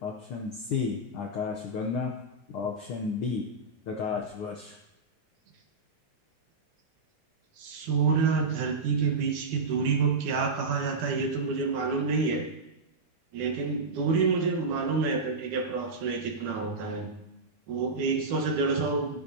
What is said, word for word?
Option C आकाशगंगा, option D प्रकाश वर्ष। सूर्य और धरती के बीच की दूरी को क्या कहा जाता है ये तो मुझे मालूम नहीं है, लेकिन दूरी मुझे मालूम है ठीक है अप्रोक्सीमेट जितना होता है वो एक सौ से डेढ़ सौ